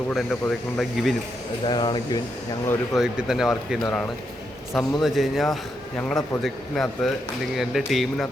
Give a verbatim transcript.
കൂടെ എൻ്റെ പ്രൊജക്റ്റുണ്ട് ഗിവിനും ഇതാണ് ഗിവിൻ. ഞങ്ങളൊരു പ്രൊജക്റ്റിൽ തന്നെ വർക്ക് ചെയ്യുന്നവരാണ്. സംഭവം എന്ന് വെച്ച് കഴിഞ്ഞാൽ ഞങ്ങളുടെ പ്രൊജക്റ്റിനകത്ത് അല്ലെങ്കിൽ എൻ്റെ ടീമിനകത്ത്